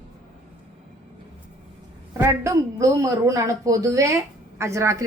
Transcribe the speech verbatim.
റെഡും blue maroon ആണ് പൊതുവെ അജ്രാക്കിൽ